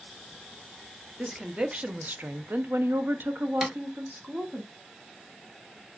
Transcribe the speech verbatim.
This conviction was strengthened when he overtook her walking from school the next day.